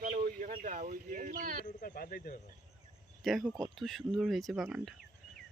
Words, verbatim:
দেখো কত সুন্দর হয়েছে বাগানটা।